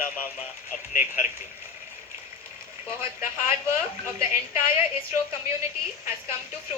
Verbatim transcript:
मामा अपने घर के बहुत the hard work of the entire ISRO community has come to fruition.